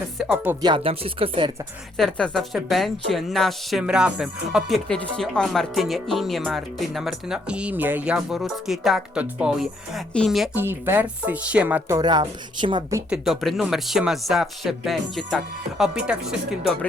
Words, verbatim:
opowiadam wszystko serca. Serca zawsze będzie naszym rapem. O pięknej dziewczynie, o Martynie, imię Martyna, Martyna imię Jaworuckie, tak to twoje imię i wersy. Siema to rap, siema bity, dobry numer, siema zawsze będzie tak. O bitach wszystkim dobry